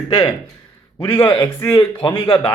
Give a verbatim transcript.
때 우리가 x의 범위가